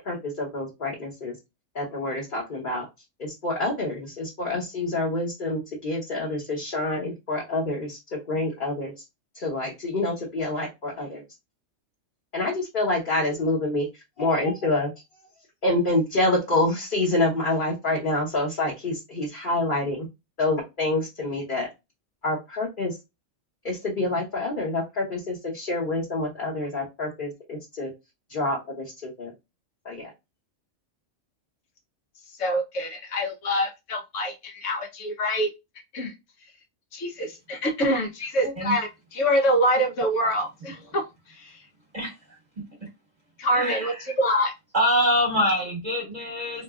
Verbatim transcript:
purpose of those brightnesses that the word is talking about is for others. It's for us to use our wisdom to give to others, to shine for others, to bring others to light, to, you know, to be a light for others. And I just feel like God is moving me more into a evangelical season of my life right now. So it's like he's he's highlighting those things to me, that our purpose is to be a light for others. Our purpose is to share wisdom with others. Our purpose is to draw others to him. So yeah. So good. I love the light analogy, right? Jesus, Jesus said, you are the light of the world. Carmen, what you got? Oh my goodness.